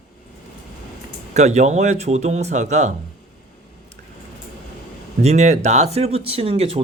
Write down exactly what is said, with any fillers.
그러니까 영어의 조동사가 니네 낫을 붙이는 게 조